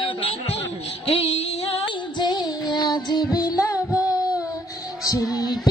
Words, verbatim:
এই যে আজ বিলাব শিল্পী।